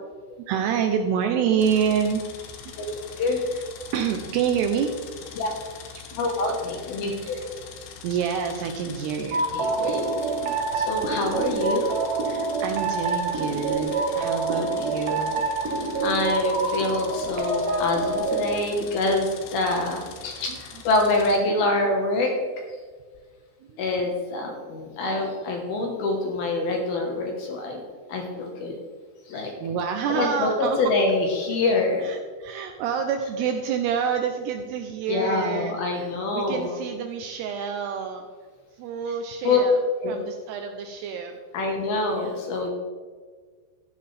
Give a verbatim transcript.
Hi, good morning. Good. Can you hear me? Yeah. How about me? Can you hear? Yes, I can hear you. Okay, great. So, how are you? I'm doing good. How about you? I feel so awesome today because, uh, well, my regular work is um, I I won't go to my regular work, so I I feel good. Like I can Wow. focus today here. Wow, that's good to know. That's good to Yeah, hear. I We can see know. the Michelle full Full. shift from the start of the shift. I know. Yeah. So